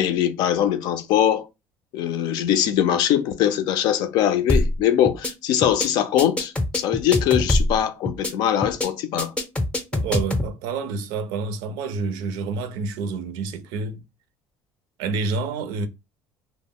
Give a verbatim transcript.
les, par exemple, les transports, euh, je décide de marcher pour faire cet achat, ça peut arriver. Mais bon, si ça aussi, ça compte, ça veut dire que je ne suis pas complètement à l'arrêt sportif. Hein. Ouais, ouais, parlant de ça, parlant de ça, moi, je, je, je remarque une chose aujourd'hui, c'est que euh, des gens... euh,